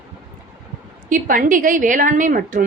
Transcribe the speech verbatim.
இப்பண்டிகை வேளாண்மை மற்றும்